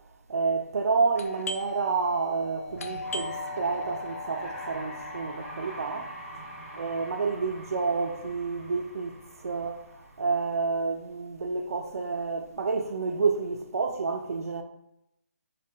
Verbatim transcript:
eh, però in maniera eh, comunque discreta, senza forzare nessuno, per carità, eh, magari dei giochi, dei quiz, eh, delle cose magari su noi due, sugli sposi o anche in generale.